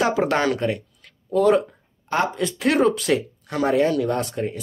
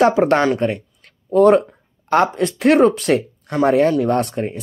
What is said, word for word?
सुरक्षितता प्रदान करें और आप स्थिर रूप से हमारे यहाँ निवास करें।